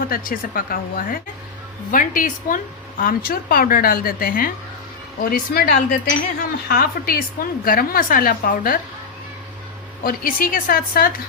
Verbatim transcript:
बहुत अच्छे से पका हुआ है। वन टीस्पून आमचूर पाउडर डाल देते हैं और इसमें डाल देते हैं हम हाफ टी स्पून गरम मसाला पाउडर और इसी के साथ साथ